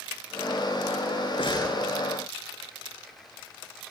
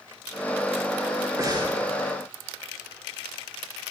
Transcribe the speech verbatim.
(no speech)